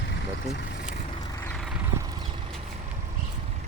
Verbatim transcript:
Bakın.